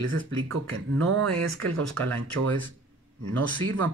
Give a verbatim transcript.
Les explico que no es que los calanchoes no sirvan